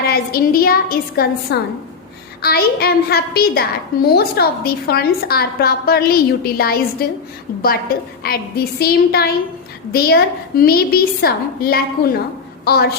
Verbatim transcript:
as India is concerned, I am happy that most of the funds are properly utilized, but at the same time, there may be some lacuna or